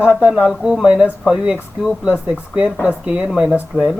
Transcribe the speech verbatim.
ಘಾತ ನಾಲ್ಕು minus five X cube plus X square plus K N minus twelve